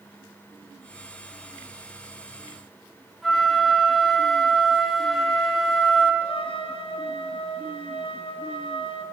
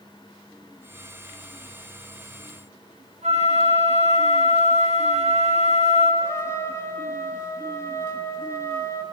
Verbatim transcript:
(no speech)